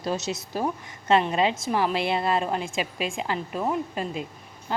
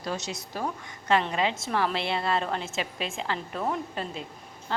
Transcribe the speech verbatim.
సంతోషిస్తూ కంగ్రాట్స్ మామయ్య గారు అని చెప్పేసి అంటూ ఉంటుంది.